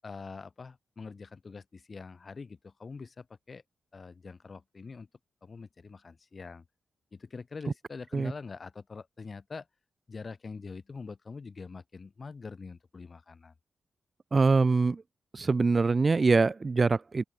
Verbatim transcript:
eee, apa, mengerjakan tugas di siang hari gitu, kamu bisa pakai, eee, jangkar waktu ini untuk kamu mencari makan siang. Itu kira-kira dari situ ada Oke. kendala nggak? Atau ter ternyata jarak yang jauh itu membuat kamu juga makin mager nih untuk beli makanan? Mmm, sebenarnya ya jarak it